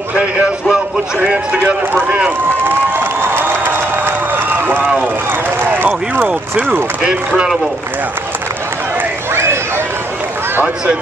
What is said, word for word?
Okay, as well, put your hands together for him. Wow. Oh, he rolled too. Incredible. Yeah. I'd say